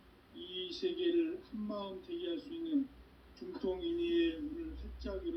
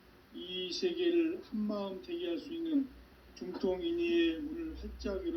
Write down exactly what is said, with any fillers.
이 세계를 한마음 되게 할 수 있는 중동 인의의 문을 활짝 열어